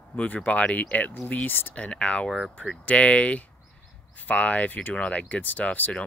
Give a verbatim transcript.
move your body at least an hour per day. Five, you're doing all that good stuff, so don't